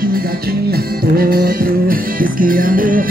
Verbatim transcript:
Gatinha, outro, diz que amor